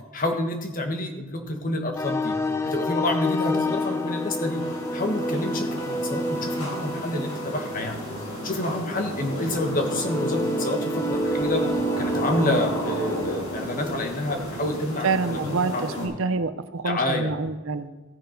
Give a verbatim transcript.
حاولي إن أنتِ تعملي بلوك لكل الأرقام دي، هتبقى في مطاعم جديدة هتخلقها من الليستة دي، حاولي تكلمي شركة الاتصالات وتشوفي معاهم الحل اللي أنتِ تبعها يعني، شوفي معاهم حل إنه إيه السبب ده، خصوصًا إن وزارة الاتصالات في الفترة الأخيرة كانت عاملة آآ إعلانات على إنها بتحاول تمنع فعلًا موضوع التسويق ده هيوقّفه خالص الدعاية. فعلًا.